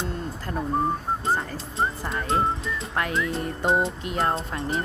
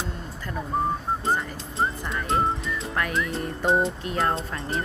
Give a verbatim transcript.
ถนนสายสายไปโตเกียวฝั่งนี้